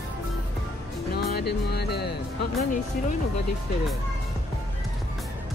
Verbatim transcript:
ノンアルもある。あ、何白いのができてる。